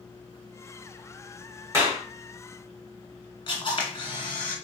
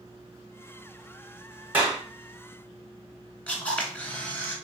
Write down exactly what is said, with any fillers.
(no speech)